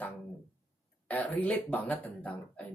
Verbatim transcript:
tentang eh, relate banget tentang